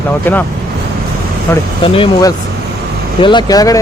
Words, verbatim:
ಓಕೆನಾ ನೋಡಿ ತನ್ವಿ ಮೊಬೈಲ್ಸ್ ಇದೆಲ್ಲ ಕೆಳಗಡೆ